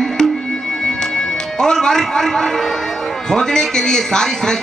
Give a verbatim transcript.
और वर खोजने के लिए सारी